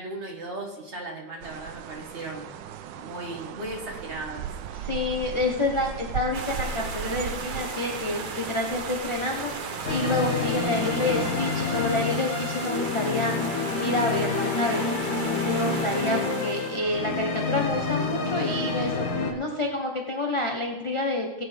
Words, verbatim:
uno y dos y ya las demás la verdad me parecieron muy, muy exageradas. Sí, esa es la, está ahorita en la cartelera del cine, así de que literal se está estrenando y luego sigue la Lilo y Stitch, pero la Lilo y Stitch me gustaría ir a verla, una vez, me gustaría porque eh, la caricatura me gusta mucho y eso, no sé, como que tengo la, la intriga de que